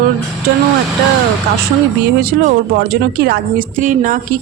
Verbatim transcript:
ওর যেন একটা কার সঙ্গে বিয়ে হয়েছিল, ওর বর যেন কি রাজমিস্ত্রি না কি